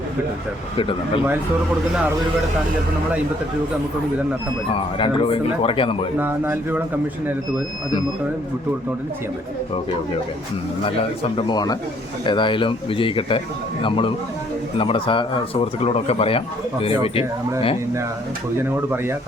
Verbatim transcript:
കിട്ടുന്നുണ്ട്. Mobile store കൊടുക്കുന്ന അറുപത് രൂപയുടെ സാധനം ചിലപ്പോൾ നമ്മൾ അമ്പത്തെട്ട് രൂപ നമുക്ക് വിതരണം നടത്താൻ പറ്റും. രണ്ട് രൂപ കുറയ്ക്കാൻ നമ്മൾ നാല് രൂപയോളം കമ്മീഷൻ നേരത്ത് വരും. അത് നമുക്ക് വിട്ടു കൊടുത്തോണ്ട് ചെയ്യാൻ പറ്റും. ഓക്കെ ഓക്കെ ഓക്കെ നല്ല സംരംഭമാണ്. ഏതായാലും വിജയിക്കട്ടെ. നമ്മൾ നമ്മുടെ സുഹൃത്തുക്കളോടൊക്കെ പറയാം ഇതിനെപ്പറ്റി, നമ്മുടെ പിന്നെ പൊതുജനങ്ങളോട് പറയാം.